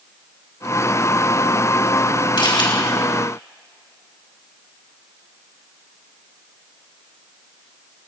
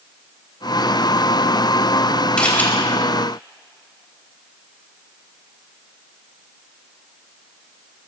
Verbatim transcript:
(no speech)